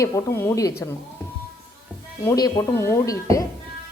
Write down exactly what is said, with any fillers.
போட்டு மூடி வச்சிடணும். மூடியை போட்டு மூடிட்டு